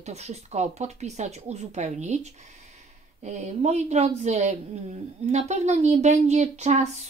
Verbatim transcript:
to wszystko podpisać, uzupełnić. Moi drodzy, na pewno nie będzie czasu